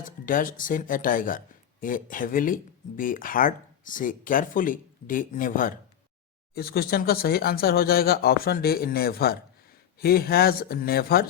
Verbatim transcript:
dash seen a tiger. A. heavily. B. hard. C. carefully. D. never. इस question का सही answer हो जाएगा option D never. He has never